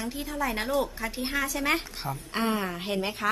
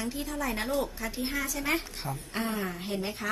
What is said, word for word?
ครั้งที่เท่าไหร่นะลูกครั้งที่ห้าใช่ไหมครับอ่าเห็นไหมคะ